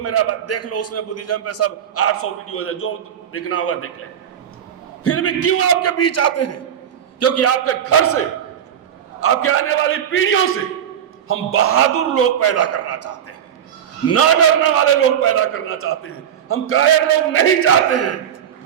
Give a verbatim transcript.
मेरा देख लो, उसमें बुद्धिज्म पे सब आठ सौ वीडियो है, जो देखना होगा देख ले। फिर भी क्यों आपके बीच आते हैं? क्योंकि आपके घर से, आपके आने वाली पीढ़ियों से हम बहादुर लोग पैदा करना चाहते हैं, ना डरने वाले लोग पैदा करना चाहते हैं। हम कायर लोग नहीं चाहते हैं।